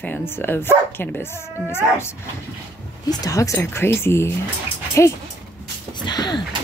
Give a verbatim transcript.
fans of cannabis in this house. These dogs are crazy. Hey, stop.